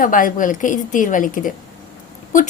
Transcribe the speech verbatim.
பாதிப்புகளுக்கு இது தீர்வளிக்குது. புற்று